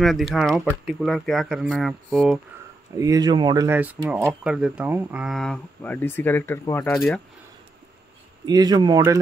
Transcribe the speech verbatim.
मैं दिखा रहा हूँ पर्टिकुलर क्या करना है आपको। ये जो मॉडल है इसको मैं ऑफ कर देता हूँ, डीसी करेक्टर को हटा दिया। ये जो मॉडल